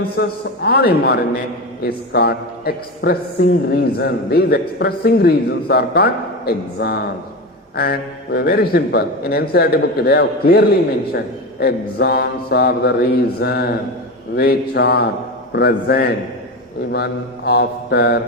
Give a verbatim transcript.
on mRNA is called expressing region. These expressing regions are called exons. And very simple. In N C E R T book they have clearly mentioned exons are the regions which are present even after